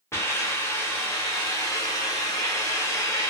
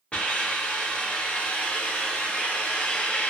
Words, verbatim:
(no speech)